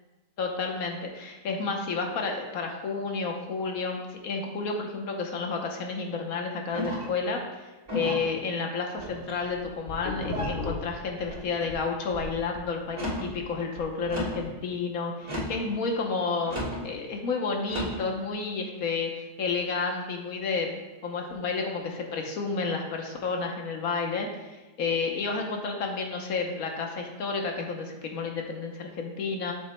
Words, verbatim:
Totalmente. Es más, si vas para, para junio o julio, si- en julio, por ejemplo, que son las vacaciones invernales acá de la escuela, eh, en la plaza central de Tucumán eh, encontrás gente vestida de gaucho bailando los bailes típicos, el folclore argentino. Es muy como, eh, es muy bonito, es muy este, elegante y muy de, como es un baile como que se presumen las personas en el baile. Eh, y vas a encontrar también, no sé, la Casa Histórica, que es donde se firmó la independencia argentina.